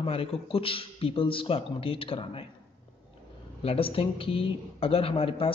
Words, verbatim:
हमारे को कुछ पीपल्स को अकोमोडेट कराना है। लेट अस थिंक कि अगर हमारे पास